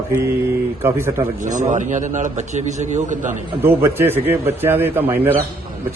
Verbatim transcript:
ਕਾਫੀ ਕਾਫੀ ਸੱਟਾਂ ਲੱਗੀਆਂ। ਸਵਾਰੀਆਂ ਦੇ ਨਾਲ ਬੱਚੇ ਵੀ ਸੀਗੇ, ਉਹ ਕਿੱਦਾਂ ਨੇ? ਦੋ ਬੱਚੇ ਸੀਗੇ, ਬੱਚਿਆਂ ਦੇ ਤਾਂ ਮਾਈਨਰ ਆ।